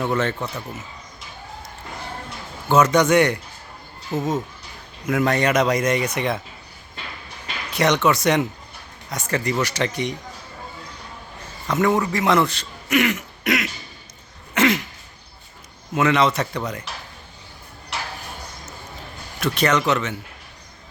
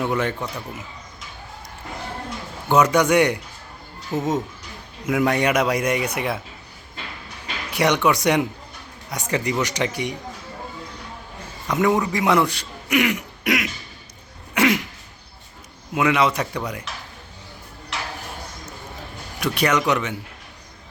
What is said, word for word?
গলায় কথা কম ঘরদা যে বুবু আপনার মাইয়াটা বাইরে হয়ে গেছে গা খেয়াল করছেন আজকের দিবসটা কি আপনি মুরব্বী মানুষ মনে নাও থাকতে পারে একটু খেয়াল করবেন